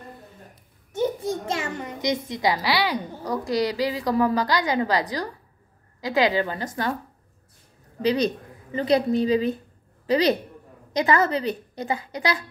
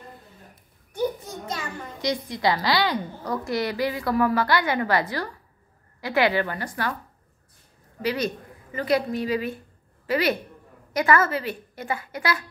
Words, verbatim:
Tasty Tamang. Okay, बेबीको मम्मा कहाँ जानु बाजु? यता हेरेर भन्नुहोस् न हौ। Baby look at me baby. Baby यता हो बेबी, यता यता।